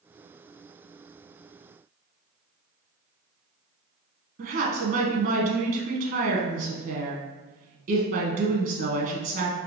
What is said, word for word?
Perhaps it might be my duty to retire from this affair. If by doing so I should sacrifice